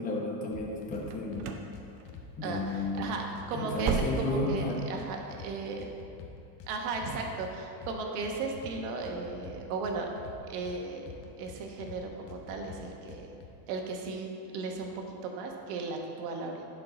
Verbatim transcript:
Laura también es parte de... Ah, ajá, como que es, como que, ajá, eh, ajá, exacto, como que ese estilo, eh, o bueno, eh, ese género como tal es el que, el que sí le sé un poquito más que el actual ahorita.